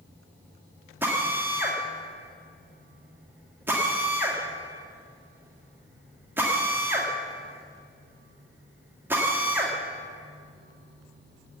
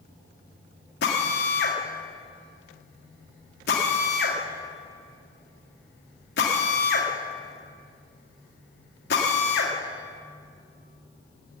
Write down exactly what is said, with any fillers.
(no speech)